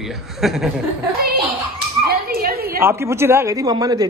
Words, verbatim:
आपकी पुच्ची रह गई थी, मम्मा ने दे